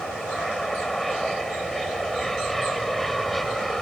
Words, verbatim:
(no speech)